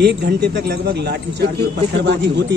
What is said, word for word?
एक घंटे तक लगभग लाठीचार्ज पत्थरबाजी होती